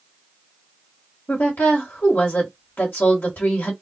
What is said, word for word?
Rebecca, who was it that sold the three